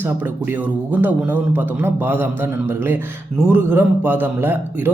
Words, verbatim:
சாப்பிடக்கூடிய ஒரு உகந்த உணவுன்னு பார்த்தோம்னா பாதாம் தான் நண்பர்களே. நூறு கிராம் பாதாமில் இருபது